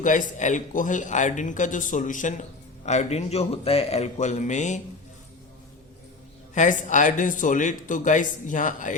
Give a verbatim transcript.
guys alcohol iodine का जो solution iodine जो होता है अल्कोहल में हैज आयोडीन सॉलिड, तो गाइस यहाँ